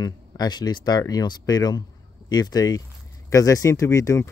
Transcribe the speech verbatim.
actually start, you know, split them if they, because they seem to be doing